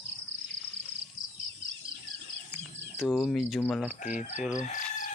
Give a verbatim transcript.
Ito medyo malaki pero